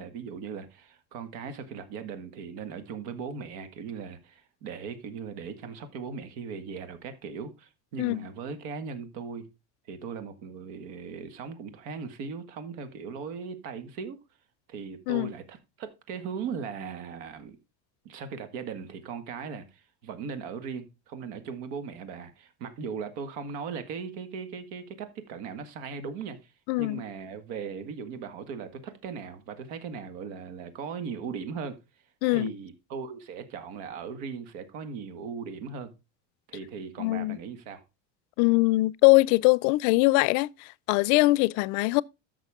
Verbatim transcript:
Ví dụ như là con cái sau khi lập gia đình thì nên ở chung với bố mẹ, kiểu như là để kiểu như là để chăm sóc cho bố mẹ khi về già rồi các kiểu. Nhưng Ừ. mà với cá nhân tôi thì tôi là một người sống cũng thoáng một xíu, thống theo kiểu lối Tây một xíu, thì tôi Ừ. lại thích thích cái hướng là sau khi lập gia đình thì con cái là vẫn nên ở riêng, không nên ở chung với bố mẹ bà. Mặc dù là tôi không nói là cái cái cái cái cái cái cách tiếp cận nào nó sai hay đúng nha, nhưng Ừ. mà về ví dụ như bà hỏi tôi là tôi thích cái nào và tôi thấy cái nào gọi là là có nhiều ưu điểm hơn, Ừ. thì tôi sẽ chọn là ở riêng sẽ có nhiều ưu điểm hơn. Thì thì còn bà bà nghĩ như sao? Ừm, tôi thì tôi cũng thấy như vậy đấy. Ở riêng thì thoải mái hơn.